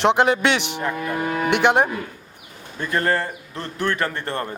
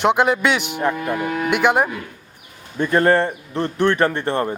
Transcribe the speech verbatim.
সকালে বিশ, বিকালে বিকেলে দুই টান দিতে হবে।